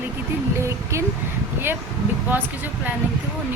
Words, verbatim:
की थी, लेकिन ये बिग बॉस की जो प्लानिंग थी वो